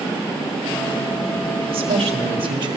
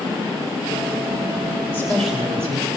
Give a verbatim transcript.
especially